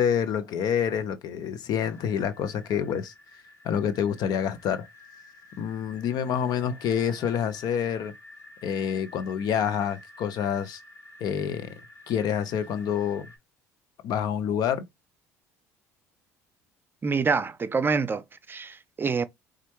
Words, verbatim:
lo que eres, lo que sientes y las cosas que, pues, a lo que te gustaría gastar. Mm, dime más o menos qué sueles hacer eh, cuando viajas, qué cosas eh, quieres hacer cuando vas a un lugar. Mirá, te comento. Eh,